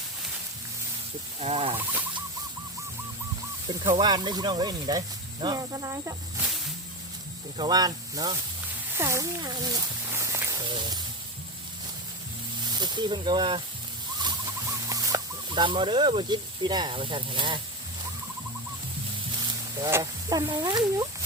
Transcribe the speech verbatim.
อ่าเป็นข้าวหวานได้พี่น้องเอ้ยนี่ได้เนาะก็ได้จ้ะเป็นข้าวหวานเนาะใส่ที่ไหนเนี่ยเออทุกที่เพิ่นก็ว่าดำมาเด้อบุจิตปีหน้าประชันนะดำมาแล้วอยู่